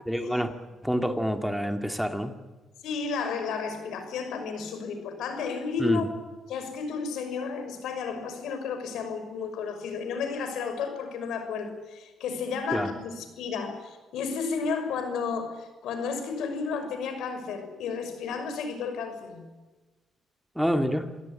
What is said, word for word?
Serían buenos puntos como para empezar, ¿no? Sí, la re la respiración también es superimportante. Hay un libro Mm. que ha escrito un señor en España, lo que pasa es que no creo que sea muy muy conocido, y no me digas el autor porque no me acuerdo, que se llama Claro. Inspira. Y este señor cuando cuando ha escrito el libro tenía cáncer, y respirando se quitó el cáncer. Ah, mira.